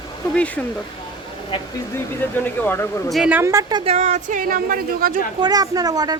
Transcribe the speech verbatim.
খুবই সুন্দর। এক পিস দুই পিসের জন্য কি অর্ডার করবেন? যে নাম্বারটা দেওয়া আছে এই নম্বরে যোগাযোগ করে আপনারা অর্ডার